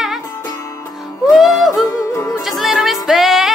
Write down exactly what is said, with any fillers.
Ooh, just a little respect.